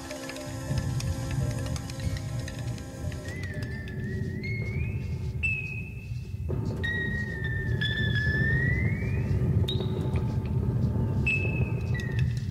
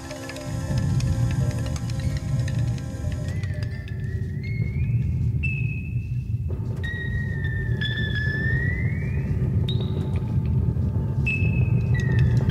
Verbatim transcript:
(no speech)